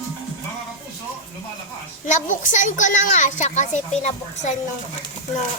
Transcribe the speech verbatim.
Mga kapuso, lumalakas. Nabuksan ko na nga siya kasi pinabuksan nung, nung